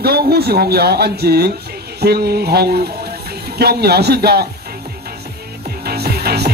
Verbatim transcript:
高富士红牙安静，平衡中牙性格。